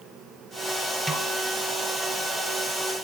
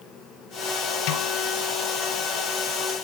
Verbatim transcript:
(no speech)